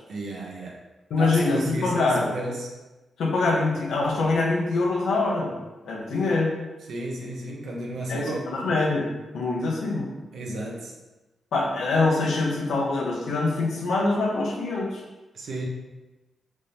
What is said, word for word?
Iya iya. Imagina, se pagar, se eu pagar vinte, elas estão a ganhar vinte euros a hora, é muito dinheiro. Sim, sim, sim, continua a É ser acima pouco. da média, muito acima. Exato. Pá, eram seiscentos e tal euros, tirando fim de semana vai para os quinhentos. Sim.